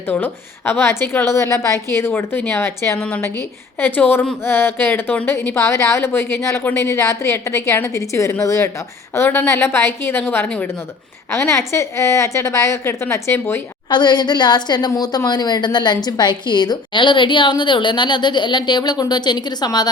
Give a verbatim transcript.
ത്തോളൂ. അപ്പോൾ അച്ചയ്ക്കുള്ളതും എല്ലാം പാക്ക് ചെയ്ത് കൊടുത്തു. ഇനി അച്ചയാണെന്നുണ്ടെങ്കിൽ ചോറും ഒക്കെ എടുത്തുകൊണ്ട് ഇനി പാവ രാവിലെ പോയി കഴിഞ്ഞാൽ കൊണ്ട് ഇനി രാത്രി എട്ടരയ്ക്കാണ് തിരിച്ചു വരുന്നത് കേട്ടോ. അതുകൊണ്ട് തന്നെ എല്ലാം പാക്ക് ചെയ്തങ്ങ് പറഞ്ഞു വിടുന്നത്. അങ്ങനെ അച്ഛ അച്ചയുടെ ബാഗൊക്കെ എടുത്തുകൊണ്ട് അച്ഛയും പോയി. അത് കഴിഞ്ഞിട്ട് ലാസ്റ്റ് എൻ്റെ മൂത്ത മകന് വേണ്ടുന്ന ലഞ്ചും പാക്ക് ചെയ്തു. അയാൾ റെഡി ആവുന്നതേ ഉള്ളൂ. എന്നാലും അത് എല്ലാം ടേബിളിൽ കൊണ്ടുവച്ച് എനിക്കൊരു സമാധാനം